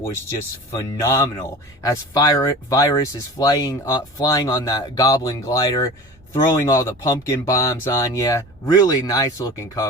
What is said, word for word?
was just phenomenal. As Fire Virus is flying, uh, flying on that Goblin glider, throwing all the pumpkin bombs on you. Really nice looking cover.